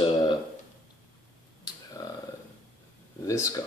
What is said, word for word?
uh, uh, this guy.